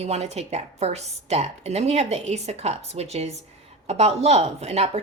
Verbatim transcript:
You want to take that first step. And then we have the Ace of Cups, which is about love, an opportunity